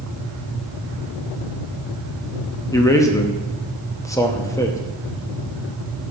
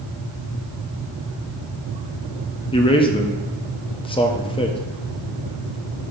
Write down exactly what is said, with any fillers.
He raised them, saw her fate.